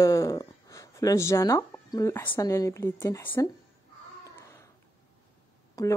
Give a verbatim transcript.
في العجانه من الاحسن يعني باليدين حسن.